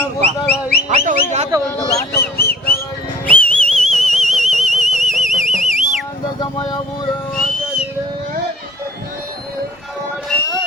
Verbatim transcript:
auto auto auto கமயபுர